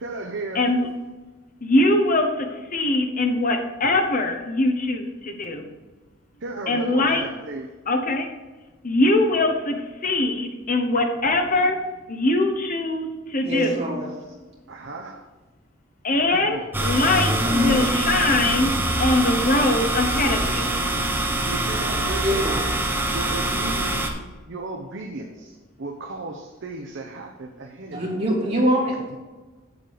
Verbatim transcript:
And you will succeed in whatever you choose to do. And like, okay, you will succeed in whatever you choose to do. And light will shine on the road ahead of you. Your obedience will cause things that happen ahead of you. You, you own it.